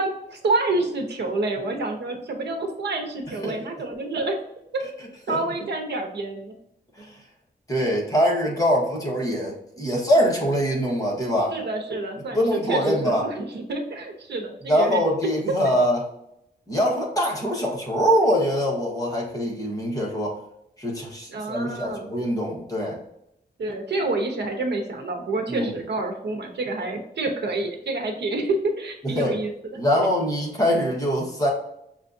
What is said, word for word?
算是球类，我想说什么叫做算是球类？它可能就是稍微沾点儿边的。对，它是高尔夫球也也算是球类运动嘛，对吧？是的，是的，算是，不能否确实是认吧？算是，是的，这然个后这个你要说大球小球儿我觉得我我还可以明确说是小算是小球啊，运动，对。对，这个我一时还真没想到，不过确实嗯。高尔夫嘛，这个还这个可以，这个还挺挺有对，意思的。然后你一开始就三。